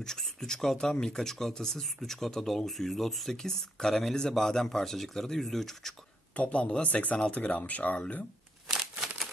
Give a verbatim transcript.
Sütlü çikolata, Milka çikolatası, sütlü çikolata dolgusu yüzde otuz sekiz, karamelize badem parçacıkları da yüzde üç buçuk. Toplamda da seksen altı grammış ağırlığı.